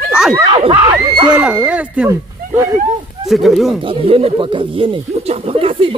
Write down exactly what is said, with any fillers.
¡Ay! ¡Fue la bestia! Se cayó. Para acá viene, para acá viene. Mucha, para acá sí.